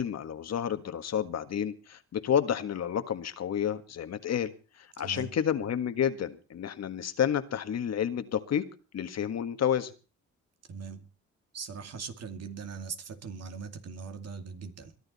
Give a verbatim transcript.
كلمة لو ظهرت دراسات بعدين بتوضح إن العلاقة مش قوية زي ما اتقال. عشان تمام. كده مهم جدا إن إحنا نستنى التحليل العلمي الدقيق للفهم والمتوازن. تمام. الصراحة شكرا جدا، أنا استفدت من معلوماتك النهاردة جدا.